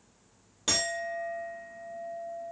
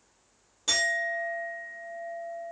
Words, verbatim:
(no speech)